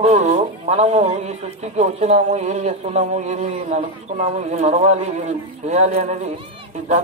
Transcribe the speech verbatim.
మనము ఈ సృష్టికి వచ్చినాము, ఏం చేస్తున్నాము, ఏమి నడుస్తున్నాము, ఏం నడవాలి, ఏం చేయాలి అనేది